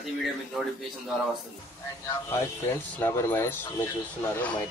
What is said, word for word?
Video మీకు notification ద్వారా వస్తుంది. హాయ్ ఫ్రెండ్స్, నా పేరు మహేష్. మీరు చూస్తున్నారు మై